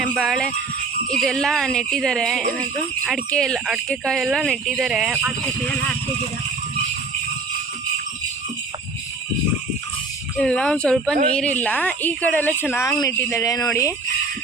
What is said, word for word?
ಬಾಳೆ ಇದೆಲ್ಲ ನೆಟ್ಟಿದ್ದಾರೆ. ಏನದು ಅಡಿಕೆ ಎಲ್ಲ ಅಡಿಕೆಕಾಯಿ ಎಲ್ಲ ನೆಟ್ಟಿದ್ದಾರೆ. ಎಲ್ಲ ಒಂದು ಸ್ವಲ್ಪ ನೀರಿಲ್ಲ. ಈ ಕಡೆ ಎಲ್ಲ ಚೆನ್ನಾಗಿ ನೆಟ್ಟಿದ್ದಾರೆ ನೋಡಿ.